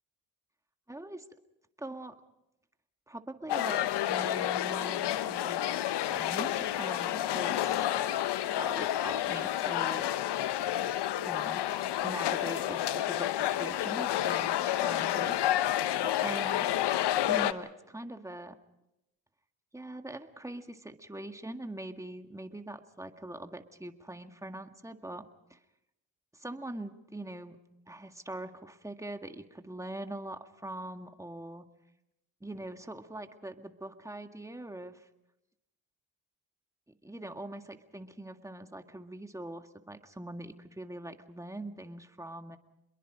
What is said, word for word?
I always thought probably like French, um, because it helped me to, um, navigate these difficult situations in language. And, you know, it's kind of a, yeah, a bit of a crazy situation, and maybe maybe that's like a little bit too plain for an answer, but someone, you know, a historical figure that you could learn a lot from, or, you know, sort of like the the book idea of, y- you know, almost like thinking of them as like a resource of like someone that you could really like learn things from.